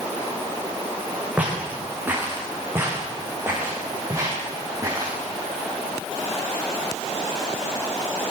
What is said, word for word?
(no speech)